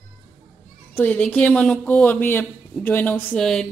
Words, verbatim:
तो ये देखिए मनुक को अभी जो है ना उस